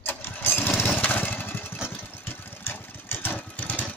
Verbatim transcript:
(no speech)